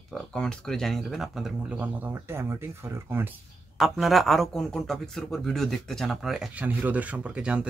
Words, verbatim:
Comments করে জানিয়ে দেবেন আপনাদের মূল্যবান মতামতটা। I am waiting for your comments. আপনারা আরও কোন কোন টপিক্সের উপর ভিডিও দেখতে চান, আপনারা অ্যাকশন হিরোদের সম্পর্কে জানতে